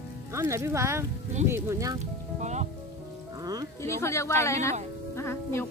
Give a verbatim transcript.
อ๋อไหนพี่ฟ้าบีบหมดยังพอแล้วอ๋อที่นี่เขาเรียกว่าอะไรนะนะคะนิ้ว